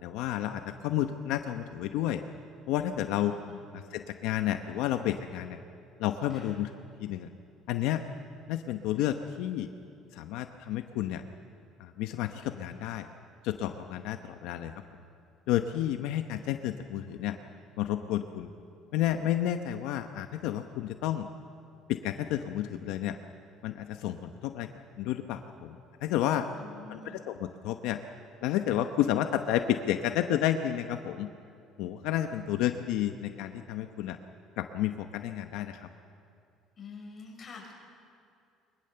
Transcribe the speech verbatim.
แต่ว่าเราอาจจะคว่ำมือถือ หน้าจอมือถือไว้ด้วย เพราะว่าถ้าเกิดเรา อ่า เสร็จจากงานเนี่ย หรือว่าเราเบรกจากงานเนี่ย เราค่อยมาดูมือถืออีกทีหนึ่งอะ อันเนี้ยน่าจะเป็นตัวเลือกที่สามารถทำให้คุณเนี่ย อ่า มีสมาธิกับงานได้ จดจ่อกับงานได้ตลอดเวลาเลยครับ โดยที่ไม่ให้การแจ้งเตือนจากมือถือเนี่ยมารบกวนคุณ ไม่แน่ ไม่แน่ใจว่า อ่า ถ้าเกิดว่าคุณจะต้องปิดการแจ้งเตือนของมือถือไปเลยเนี่ย มันอาจจะส่งผลกระทบอะไรกับคุณด้วยหรือเปล่าครับผม? แต่ถ้าเกิดว่ามันไม่ได้ส่งผลกระทบเนี่ย แล้วถ้าเกิดว่าคุณสามารถตัดใจปิดเสียงการแจ้งเตือนได้จริง ๆ นะครับผม โอ้โฮ ก็น่าจะเป็นตัวเลือกที่ดีในการที่ทำให้คุณน่ะกลับมามีโฟกัสในงานได้นะครับ อืม ค่ะ